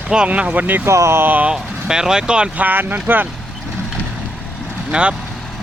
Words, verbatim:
คล่องนะวันนี้ก็แปดร้อยก้อนผ่านเพื่อนๆนะครับ